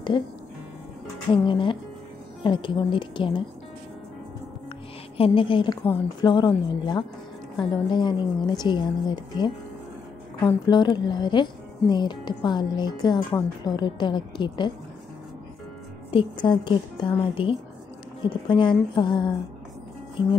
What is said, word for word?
ഇങ്ങനെ ഇളക്കിക്കൊണ്ടിരിക്കുകയാണ്. എൻ്റെ കയ്യിൽ കോൺഫ്ലോർ ഒന്നുമില്ല, അതുകൊണ്ട് ഞാൻ ഇങ്ങനെ ചെയ്യാമെന്ന് കരുതി. കോൺഫ്ലോർ ഉള്ളവർ നേരിട്ട് പാലിലേക്ക് ആ കോൺഫ്ലോർ ഇട്ട് ഇളക്കിയിട്ട് തിക്കാക്കി എടുത്താൽ മതി. ഇതിപ്പോൾ ഞാൻ ഇങ്ങനെ